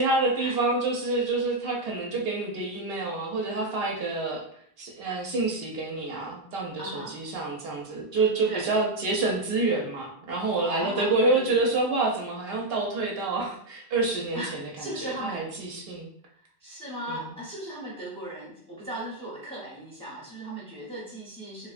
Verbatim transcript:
其他的地方就是就是他可能就给你个 email 啊，或者他发一个呃信息给你啊，到你的手机上这样子，就就比对。较节省资源嘛。然后我来了德国以后觉得说，哇，怎么好像倒退到二十年前的是感觉，不是他们他还寄信。是吗？啊，嗯。是不是他们德国人我不知道这是不是我的刻板印象啊，是不是他们觉得寄信是